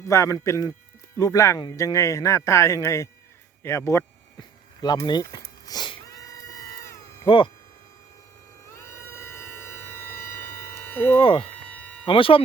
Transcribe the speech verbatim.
ว่ามันเป็นรูปร่างยังไงหน้าตายังไงแอร์บัสลำนี้โอ้โอ้เอามาชม